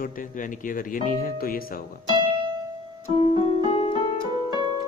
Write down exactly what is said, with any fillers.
छोटे, यानी कि अगर ये नहीं है तो ये सा होगा।